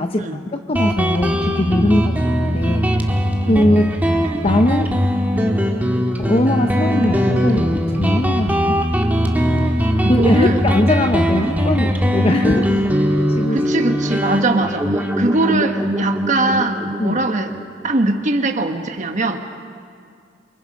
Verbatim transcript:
아직 안 겪어봐서 그렇게 모르는 것 같은데 그 나는 얼마나 사람이 그 이렇게 안전하면 그치 그치 맞아 맞아 그거를 약간 뭐라 그래 딱 느낀 데가 언제냐면